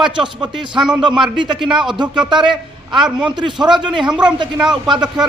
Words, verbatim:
बाचस्पति सानंद Mardi तकिना अध्यक्षतार are मंत्री सरोजिनी हेम्ब्रम तकिना उपाध्यक्ष